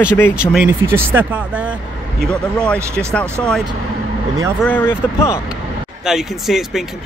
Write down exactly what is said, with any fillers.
Pleasure Beach, I mean, if you just step out there, you've got the Rise just outside in the other area of the park. Now you can see it's been completely